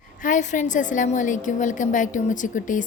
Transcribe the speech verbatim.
Hi friends, അസ്സലാമു അലൈക്കും. Welcome back to ഉമ്മച്ചിക്കുട്ടീസ്.